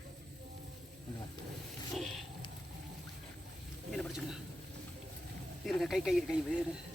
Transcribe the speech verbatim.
மீனை பிடிச்சிங்க இருங்க, கை கை கை வேறு